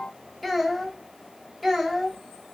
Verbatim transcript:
two, two.